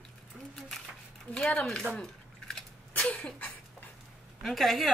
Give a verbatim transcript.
Yeah, them them. Okay, here.